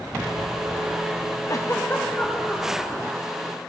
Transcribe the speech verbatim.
(no speech)